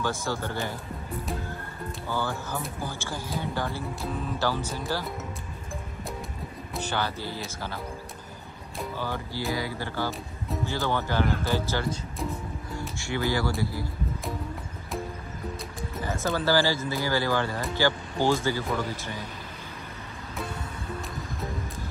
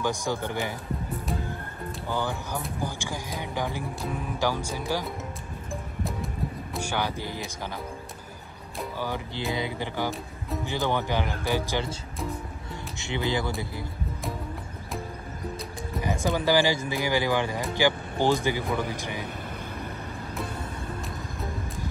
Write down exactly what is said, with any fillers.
बस से उतर गए और हम पहुंच गए हैं डार्लिंगटन टाउन सेंटर, शायद यही है इसका नाम। और ये है इधर का, मुझे तो बहुत प्यारा लगता है चर्च। श्री भैया को देखिए, ऐसा बंदा मैंने ज़िंदगी में पहली बार देखा कि आप पोज देके फ़ोटो खींच रहे हैं।